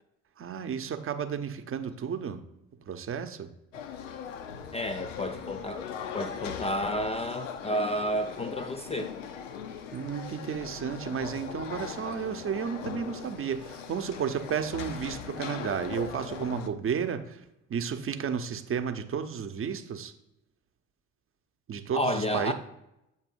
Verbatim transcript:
Ah, isso acaba danificando tudo? O processo? É, pode contar, pode contar ah, contra você. Hum, que interessante, mas então agora só eu sei, eu não- também não sabia. Vamos supor, se eu peço um visto para o Canadá e eu faço alguma bobeira, isso fica no sistema de todos os vistos? De todos os Olha, países?